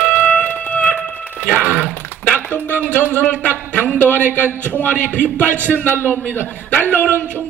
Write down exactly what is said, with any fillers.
야, 낙동강 전선을 딱 당도하니까 총알이 빗발치는 날로 옵니다. 날로 오는 중